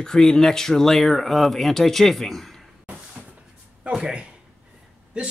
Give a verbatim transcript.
to create an extra layer of anti-chafing. Okay.